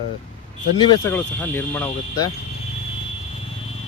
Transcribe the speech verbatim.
ಸನ್ನಿವೇಶಗಳು ಸಹ ನಿರ್ಮಾಣವಾಗುತ್ತೆ.